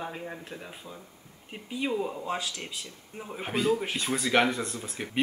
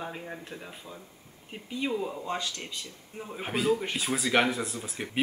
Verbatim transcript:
Variante davon. Die Bio-Ohrstäbchen. Noch ökologisch. Ich, ich wusste gar nicht, dass es sowas gibt.